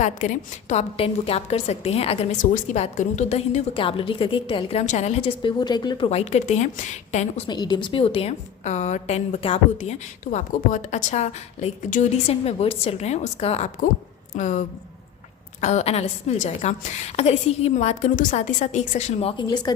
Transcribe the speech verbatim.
बात करें तो आप टेन वोकैब कर सकते हैं। अगर मैं सोर्स की बात करूं तो द हिंदी वोकैबुलरी करके एक टेलीग्राम चैनल है जिस पे वो रेगुलर प्रोवाइड करते हैं टेन, उसमें ईडियम्स भी होते हैं, टेन वोकैब होती हैं, तो वो आपको बहुत अच्छा लाइक जो रिसेंट में वर्ड्स चल रहे हैं उसका आपको एनालिसिस मिल जाएगा। अगर इसी की मैं बात करूँ तो साथ ही साथ एक सेक्शन मॉक इंग्लिश का